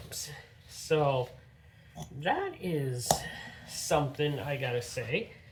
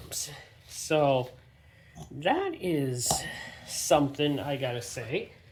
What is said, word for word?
So that is something I gotta say.